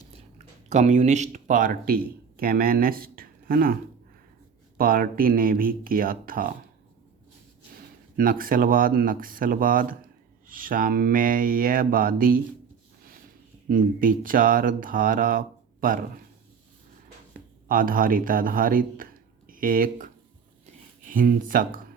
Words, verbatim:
Communist party, communist है ना, party ने भी किया था। नक्सलवाद, नक्सलवाद साम्यवादी विचारधारा पर आधारित आधारित एक हिंसक